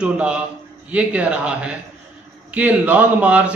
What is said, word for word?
टोला ये कह रहा है कि लॉन्ग मार्च